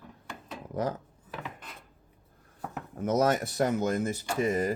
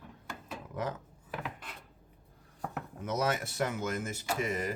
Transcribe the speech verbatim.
like that. And the light assembly in this case